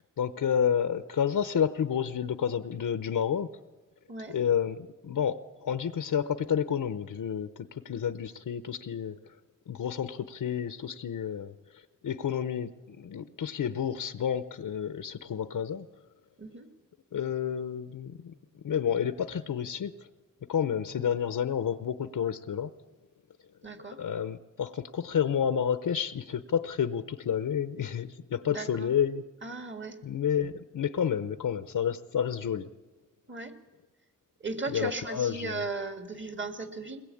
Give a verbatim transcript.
Donc, euh, Casa, c'est la plus grosse ville de Casa- de- du Maroc. Ouais. Et euh, bon, on dit que c'est la capitale économique, vu que toutes les industries, tout ce qui est grosse entreprise, tout ce qui est euh, économie, tout ce qui est bourse, banque, euh, elle se trouve à Casa. Mhm. Euh, mais bon, elle n'est pas très touristique. Mais quand même, ces dernières années, on voit beaucoup de touristes là. D'accord. Euh, par contre, contrairement à Marrakech, il fait pas très beau toute l'année. Il n'y a pas de D'accord. soleil. Ah ouais. Mais, mais quand même, mais quand même, ça reste, ça reste joli. Ouais. Et toi, Il y a tu as la choisi plage. euh, de vivre dans cette ville?